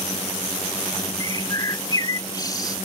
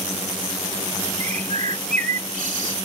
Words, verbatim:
(no speech)